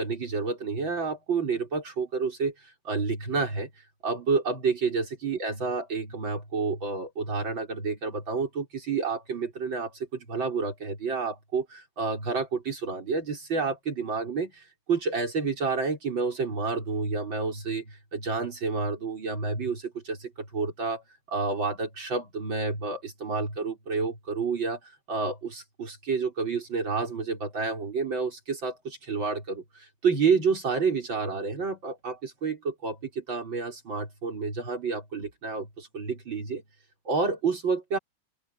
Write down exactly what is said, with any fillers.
करने की ज़रूरत नहीं है, आपको निरपक्ष होकर उसे अ, लिखना है। अब अब देखिए जैसे कि ऐसा एक मैं आपको अ, उदाहरण अगर देकर बताऊँ तो किसी आपके मित्र ने आपसे कुछ भला-बुरा कह दिया, आपको अ, खरा-खोटी सुना दिया जिससे आपके दिमाग में कुछ ऐसे विचार आए कि मैं उसे मार दूँ या मैं उसे जान से मार दूँ या मैं भी उसे कुछ ऐसे कठोरता अ, वादक शब्द मैं ब इस्तेमाल करूँ, प्रयोग करूँ या अ, उस उसके जो कभी उसने राज़ मुझे बताए होंगे, मैं उसके साथ कुछ खिलवाड़ करूँ। तो ये जो सारे विचार आ रहे हैं ना, आप आप आप इसको एक कॉपी किताब में या स्मार्टफ़ोन में जहाँ भी आपको लिखना है, आप उसको लिख लीजिए और उस वक़्त पे